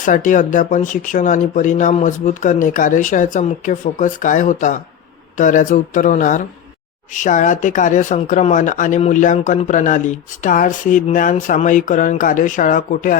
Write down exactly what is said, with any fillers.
साठी अध्यापन, शिक्षण आणि परिणाम मजबूत करणे कार्यशाळेचा मुख्य फोकस काय होता? तर याचं उत्तर होणार शाळा ते कार्य संक्रमण आणि मूल्यांकन प्रणाली. स्टार्स ही ज्ञान सामायिकरण कार्यशाळा कुठे